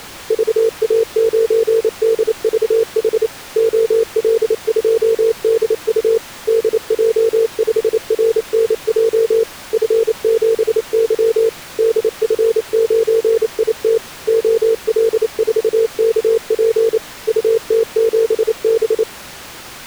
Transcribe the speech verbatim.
(no speech)